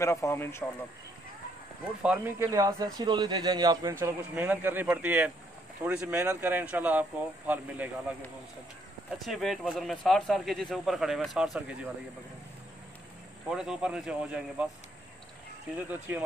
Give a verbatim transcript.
मेरा फार्म इंशाल्लाह। Would farming के लिहाज से अच्छी रोजी दे जाएंगे आपको इंशाल्लाह। कुछ मेहनत करनी पड़ती है, थोड़ी सी मेहनत करें इंशाल्लाह आपको फल मिलेगा। हालांकि अच्छे वेट वजन में साठ साठ के जी से ऊपर खड़े हुए, साठ साठ के जी वाले ये बकरे थोड़े तो ऊपर नीचे हो जाएंगे, बस चीज़ें तो अच्छी है।